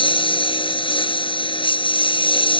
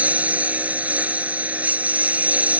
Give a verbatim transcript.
(no speech)